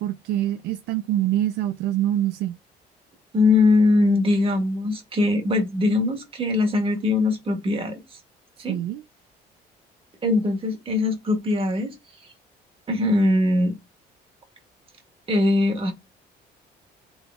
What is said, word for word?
¿Por qué es tan común esa, otras no? No sé. Mm, digamos que, bueno, digamos que la sangre tiene unas propiedades, ¿sí? Sí, Entonces, esas propiedades, mm, eh, ah,